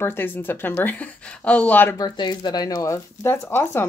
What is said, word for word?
birthdays in September. A lot of birthdays that I know of. That's awesome.